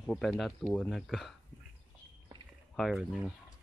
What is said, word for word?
我本来多那个，还有那个。